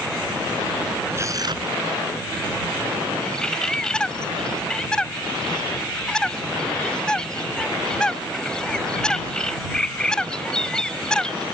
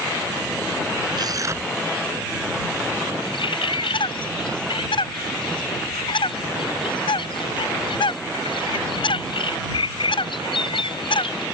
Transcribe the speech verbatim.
(no speech)